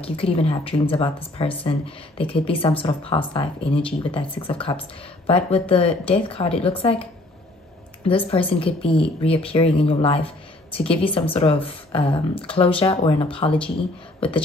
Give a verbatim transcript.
You could even have dreams about this person. There could be some sort of past life energy with that Six of Cups. But with the Death card, it looks like this person could be reappearing in your life to give you some sort of um, closure or an apology. With the